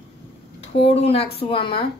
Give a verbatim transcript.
થોડું નાખશું આમાં